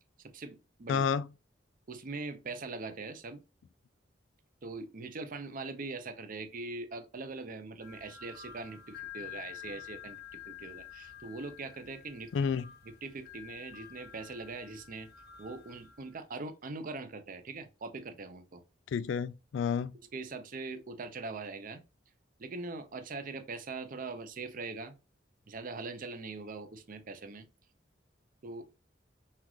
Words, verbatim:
सबसे हाँ बड़ी हाँ। उसमें पैसा लगाते हैं सब। तो म्यूचुअल फंड वाले भी ऐसा कर रहे हैं कि अलग अलग है, मतलब में एच डी एफ सी का निफ्टी फिफ्टी होगा, आई सी आई सी आई का निफ्टी फिफ्टी होगा। तो वो लोग क्या करते हैं कि हम्म। निफ्टी फिफ्टी में जितने पैसे लगाए जिसने, वो उन, उनका अनुकरण करता है, ठीक है, कॉपी करते हैं उनको। ठीक है। हाँ। उसके हिसाब से उतार चढ़ाव आ जाएगा। लेकिन अच्छा है, तेरा पैसा थोड़ा सेफ रहेगा, ज़्यादा हलन चलन नहीं होगा उसमें पैसे में। तो